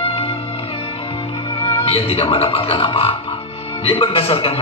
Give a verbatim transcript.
Dia tidak mendapatkan apa-apa. Dia berdasarkan